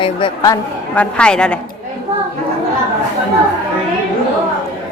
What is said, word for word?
แบบบ้านบ้านไผ่แล้วเลย